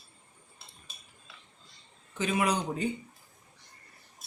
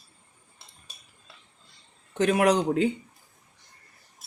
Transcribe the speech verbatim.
കുരുമുളക് പൊടി,